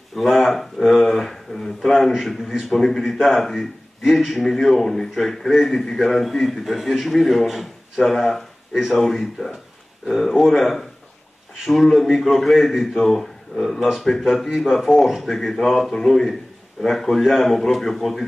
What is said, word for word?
la eh, tranche di disponibilità di dieci milioni, cioè crediti garantiti per dieci milioni, sarà esaurita. Eh, ora sul microcredito eh, l'aspettativa forte, che tra l'altro noi raccogliamo proprio quotidianamente,